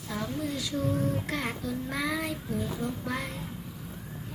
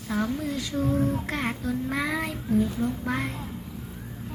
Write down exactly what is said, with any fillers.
สองมือชูกาต้นไม้ปลูกลงไป